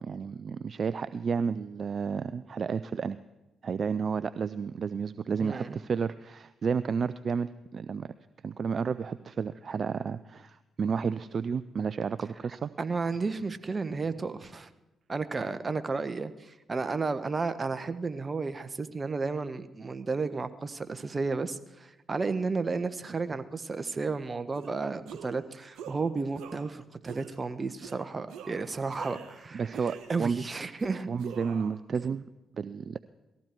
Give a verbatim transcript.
يعني م- مش هيلحق يعمل آه، حلقات في الانمي. هيلاقي ان هو لا، لازم لازم يصبر، لازم يحط مم. فيلر زي ما كان ناruto بيعمل. لما كان كل ما يقرب يحط فيلر حلقة من وحي الاستوديو ملهاش أي علاقة بالقصة. انا ما عنديش مشكله ان هي تقف. انا ك انا كرأيي يعني. انا انا انا انا احب ان هو يحسسني ان انا دايما مندمج مع القصه الاساسيه، بس على ان انا الاقي نفسي خارج عن القصه الاساسيه والموضوع بقى قتالات، وهو بيمط قوي في القتالات في ون بيس بصراحه بقى. يعني بصراحه بقى بس هو قوي. ون بيس ون بيس دايما ملتزم